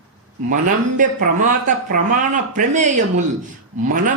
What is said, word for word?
మనంబె ప్రమాత ప్రమాణ ప్రమేయముల్ మనం